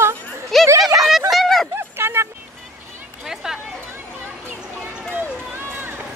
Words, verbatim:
Ini banget banget. Kanak. Mes, Pak.